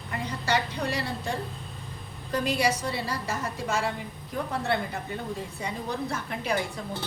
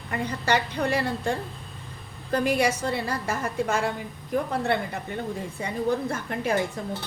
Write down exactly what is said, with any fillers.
आणि हा ताट ठेवल्यानंतर कमी गॅसवर आहे ना दहा ते बारा मिनिट किंवा पंधरा मिनिट आपल्याला उद्यायचं आणि वरून झाकण ठेवायचं मोठं.